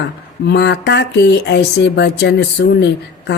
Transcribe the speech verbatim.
माता के ऐसे वचन सुन